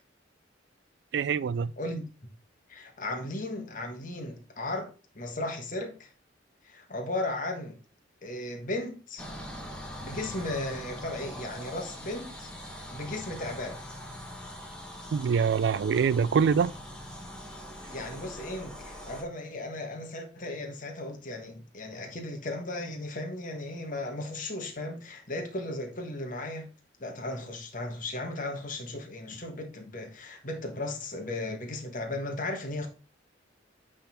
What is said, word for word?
ايه هو ده؟ قول لي. عاملين عاملين عرض مسرحي سيرك، عبارة عن آه، بنت بجسم آه، بتاع ايه، يعني راس بنت بجسم تعبان. يا لهوي، ايه ده كل ده؟ يعني بص ايه، انا ايه انا انا ساعتها ايه انا ساعتها قلت يعني يعني اكيد الكلام ده يعني فاهمني، يعني ايه ما ما خشوش فاهم. لقيت كل زي كل اللي معايا، لا تعال نخش تعال نخش يا عم، تعال نخش نشوف ايه، نشوف بنت ب... بنت براس ب... بجسم تعبان، ما انت عارف ان هي